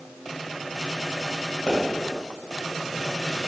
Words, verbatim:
(no speech)